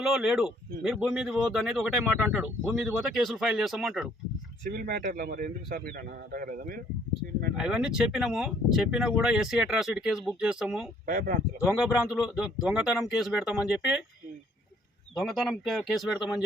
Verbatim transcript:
లేడు మీరు భూమి మీద పోవద్దు అనేది ఒకటే మాట అంటాడు. భూమి మీద పోతే కేసులు ఫైల్ చేస్తామంటాడు. సివిల్ మ్యాటర్లో మరి ఎందుకు సార్ మీరు అడగలేదా? మీరు సివిల్ మ్యాటర్ అవన్నీ చెప్పినాము. చెప్పినా కూడా ఎస్సీ అట్రాసిటీ కేసు బుక్ చేస్తాము, భయభ్రాంతులు దొంగ భ్రాంతులు దొంగతనం కేసు పెడతామని చెప్పి దొంగతనం కేసు పెడతామని